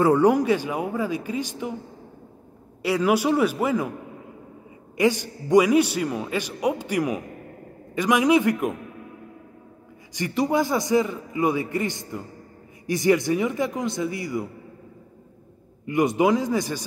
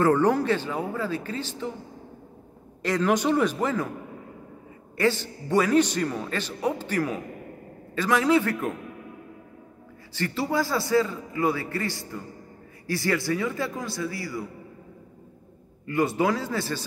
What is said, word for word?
prolongues la obra de Cristo, eh, no solo es bueno, es buenísimo, es óptimo, es magnífico. Si tú vas a hacer lo de Cristo y si el Señor te ha concedido los dones necesarios,